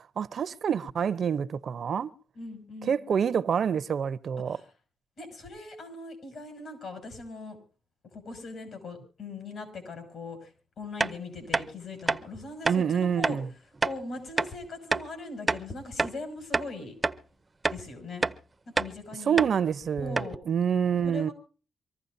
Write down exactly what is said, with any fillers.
あ、確かにハイキングとか、うんうん。結構いいとこあるんですよ、割あ、と。ね、それ、あの、意外な、なんか私も、ここ数年とか、うん、になってから、こう、オンラインで見てて気づいたのが、ロサンゼルス、そっちの方、うんうん。こう、街の生活もあるんだけど、なんか自然もすごいですよね。なんか身近に、そうなんです。うそーう、それがん。